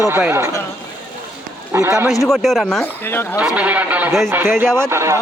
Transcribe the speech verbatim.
రూపాయలు. ఈ కమిషన్ కొట్టేవారన్నా తేజావత్